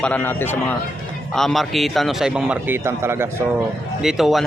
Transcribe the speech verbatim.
para natin sa mga uh, markitan o sa ibang markitan talaga. So dito one